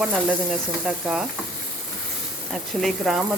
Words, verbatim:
ரொம்ப நல்லதுங்க சுண்டக்காய். ஆக்சுவலி கிராம